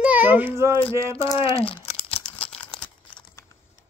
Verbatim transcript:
좀 더 제발.